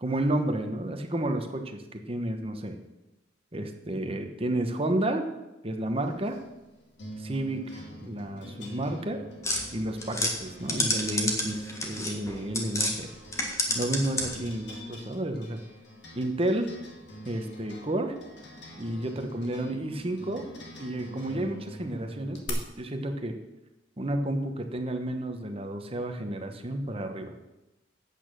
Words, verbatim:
como el nombre, ¿no? Así como los coches que tienes, no sé, este, tienes Honda, que es la marca, Civic, la submarca, y los paquetes, ¿no? El L X, el L, no sé. Lo mismo es aquí en los procesadores, o sea, Intel, este, Core, y yo te recomendaría un i cinco, y como ya hay muchas generaciones, pues yo siento que una compu que tenga al menos de la doceava generación para arriba.